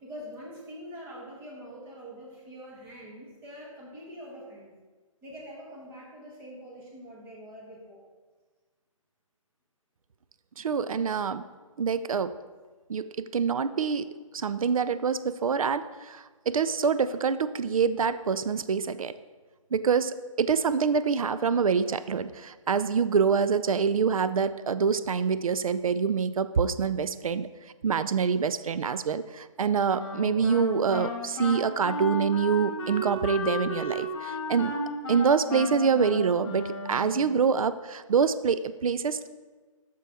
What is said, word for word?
Because once things are out of your mouth or out of your hands, they are completely out of hands. They can never come back to the same position what they were before. True, and uh, like uh, you, it cannot be something that it was before, and it is so difficult to create that personal space again because it is something that we have from a very childhood. As you grow as a child, you have that uh, those time with yourself where you make a personal best friend, imaginary best friend as well, and uh, maybe you uh, see a cartoon and you incorporate them in your life, and in those places you're very raw. But as you grow up, those pla- places